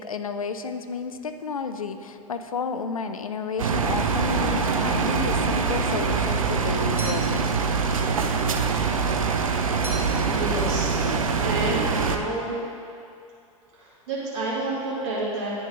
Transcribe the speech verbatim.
Innovations means technology, but for women, innovation often means offering essential services to the people. Yes, and now that's I want to tell that